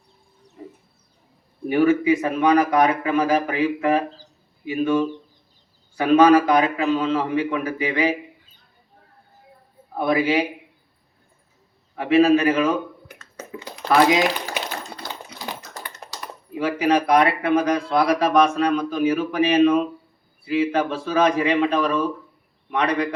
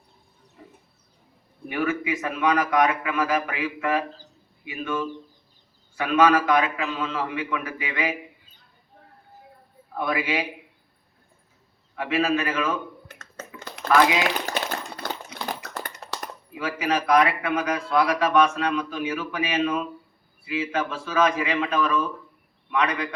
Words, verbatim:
ನಿವೃತ್ತಿ ಸನ್ಮಾನ ಕಾರ್ಯಕ್ರಮದ ಪ್ರಯುಕ್ತ ಇಂದು ಸನ್ಮಾನ ಕಾರ್ಯಕ್ರಮವನ್ನು ಹಮ್ಮಿಕೊಂಡಿದ್ದೇವೆ. ಅವರಿಗೆ ಅಭಿನಂದನೆಗಳು. ಹಾಗೆ ಇವತ್ತಿನ ಕಾರ್ಯಕ್ರಮದ ಸ್ವಾಗತ ಭಾಷಣ ಮತ್ತು ನಿರೂಪಣೆಯನ್ನು ಶ್ರೀಯುತ ಬಸವರಾಜ್ ಹಿರೇಮಠ ಅವರು ಮಾಡಬೇಕು.